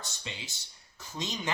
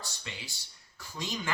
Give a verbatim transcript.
space, clean that